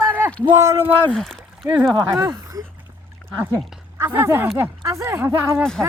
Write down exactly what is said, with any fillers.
আরে বড় মাছ এই ভাই আছে আছে আছে আছে আছে আছে